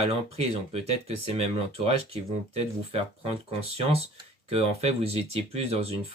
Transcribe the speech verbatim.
à l'emprise. Donc peut-être que c'est même l'entourage qui vont peut-être vous faire prendre conscience que en fait vous étiez plus dans une